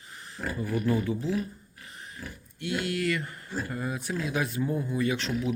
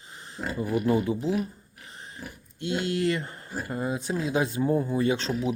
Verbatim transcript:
в одну добу. І це мені дасть змогу, якщо буде